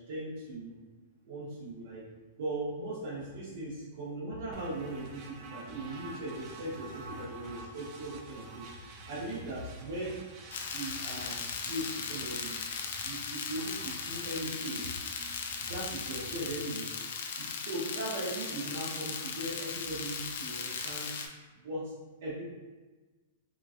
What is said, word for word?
tend to want to like, but most times these things come, no matter how you want to use it, that you use it, respect your people that you respect your people. I believe that when you are creating something, you should be able to do anything. That is your fair enemy. So that I think is now comes to where everybody needs to understand what every